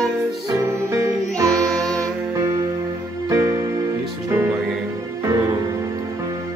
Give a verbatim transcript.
(no speech)